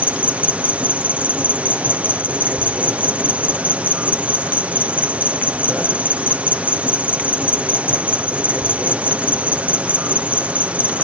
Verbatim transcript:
(no speech)